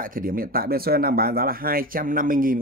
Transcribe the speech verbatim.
Tại thời điểm hiện tại bên Soi Nam bán giá là hai trăm năm mươi nghìn.